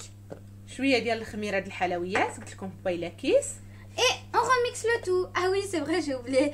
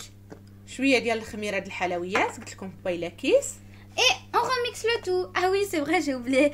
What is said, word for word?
شويه ديال الخميره د الحلويات، قلت لكم بيله كيس. اي اون ريميكس لو تو. اه وي سي فري جي اوبلي.